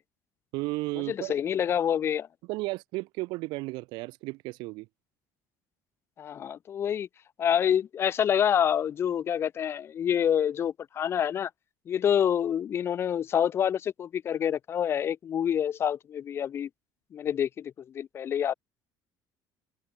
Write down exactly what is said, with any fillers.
हुँ, मुझे तो पर सही नहीं लगा वो अभी। पता नहीं यार स्क्रिप्ट के ऊपर डिपेंड करता है यार, स्क्रिप्ट कैसी होगी। हाँ, तो वही अ, ऐसा लगा जो क्या कहते हैं, ये जो पठान है ना, ये तो इन्होंने साउथ वालों से कॉपी करके रखा हुआ है। एक मूवी है साउथ में भी अभी मैंने देखी थी कुछ दिन पहले ही।